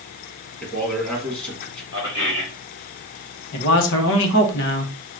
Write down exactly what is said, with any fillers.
if all their efforts to... It was her only hope now.